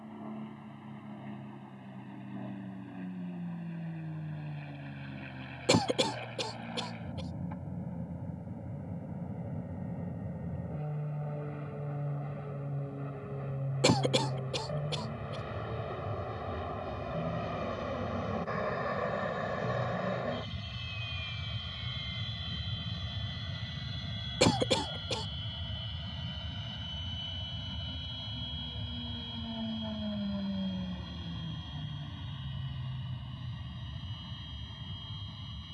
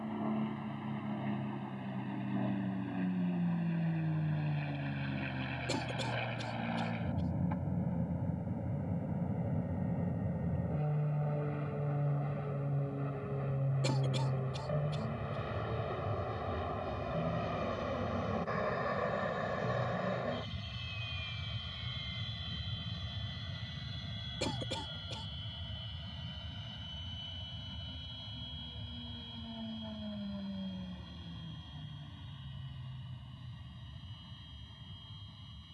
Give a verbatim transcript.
(no speech)